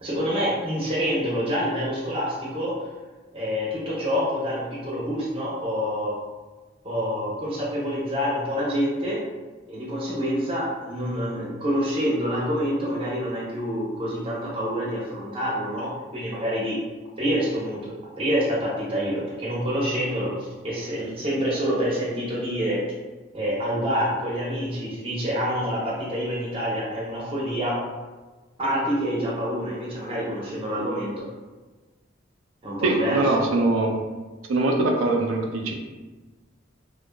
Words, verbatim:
Secondo me, inserendolo già a livello scolastico, ehm, tutto ciò può dare un piccolo boost, no, può può consapevolizzare un po' la gente e di conseguenza non ehm, conoscendo l'argomento magari non hai più così tanta paura di affrontarlo, no, e quindi magari di aprire 'sto mondo, aprire 'sta partita IVA, perché non conoscendolo e se sempre solo per sentito dire, ehm, al bar con gli amici si dice: "Ah no, ma la partita IVA in Italia è una follia", parti che hai già paura, invece magari conoscendo l'argomento è un po' Sì, no, no, diverso. sono sono molto d'accordo con quello che dici.